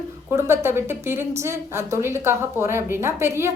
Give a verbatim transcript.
குடும்பத்தை விட்டு பிரிஞ்சு நான் தொழிலுக்காக போகிறேன் அப்படின்னா பெரிய